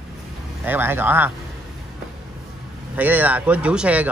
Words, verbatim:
Đây các bạn hãy gõ ha. Thì đây là của anh chủ xe